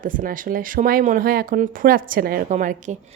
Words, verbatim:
না আসলে সময় মনে হয় এখন ফুরাচ্ছে না এরকম আর কি।